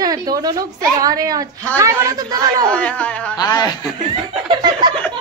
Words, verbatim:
दोनों लोग सजा रहे हैं आज। हाय बोलो तुम दोनों लोग। हाय हाय हाय।